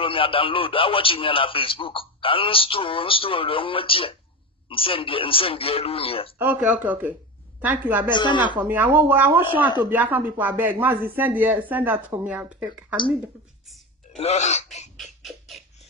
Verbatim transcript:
me download. I watch me on Facebook. Can store store long what here and send the and send the Okay, okay, okay. Thank you. I beg, so, send that for me. I want I want show to Biafran people. I beg, Mazi, send the send that to me. I beg. I need that. No.